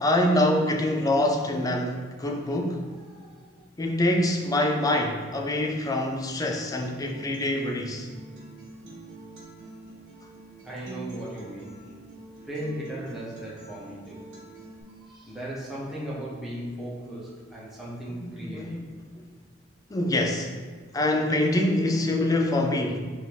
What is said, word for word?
I love getting lost in a good book. It takes my mind away from stress and everyday worries. I know what you mean. Painkiller does that for me too. There is something about being focused and something to create. Yes, and painting is similar for me.